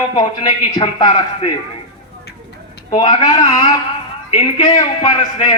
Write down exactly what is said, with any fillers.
पहुंचने की क्षमता रखते हैं। तो अगर आप इनके ऊपर स्नेह